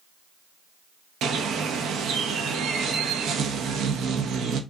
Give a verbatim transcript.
(no speech)